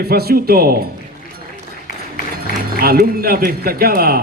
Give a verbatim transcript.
Faciuto, alumna destacada.